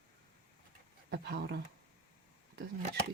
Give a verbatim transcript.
a powder. It doesn't actually